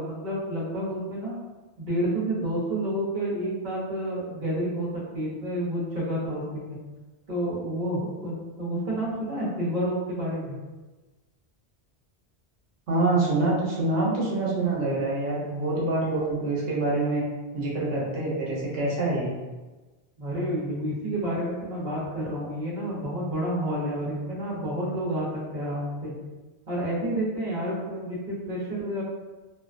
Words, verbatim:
मतलब लगभग उसमें ना डेढ़ सौ से दो सौ लोगों के एक साथ गैदरिंग हो सकती है, इतना वो जगह था उस दिन में। तो वो उस, तो उसका नाम सुना है सिल्वर ओक के बारे में? हाँ सुना तो सुना तो सुना सुना लग रहा है यार, बहुत बार लोग इसके बारे में जिक्र करते हैं, फिर ऐसे कैसा है ये? अरे ये- इसी के बारे में तो मैं बात कर रहा हूँ। ये ना बहुत बड़ा हॉल है और इसमें ना बहुत लोग आ सकते हैं आराम से। और ऐसे ही देखते हैं यार, जितने प्रेशर